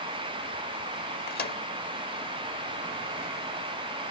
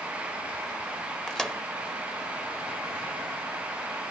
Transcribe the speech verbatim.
(no speech)